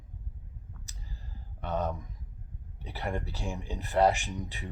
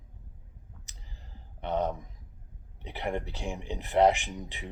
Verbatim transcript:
Um, it kind of became in fashion to